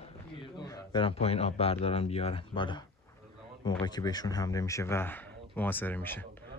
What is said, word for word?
برن پایین آب بردارن بیارن بالا موقعی که بهشون حمله میشه و محاصره میشه.